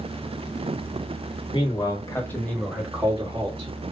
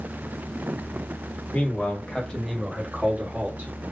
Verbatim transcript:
Meanwhile, Captain Nemo had called a halt.